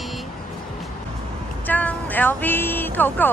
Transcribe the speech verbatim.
张 L V 购购。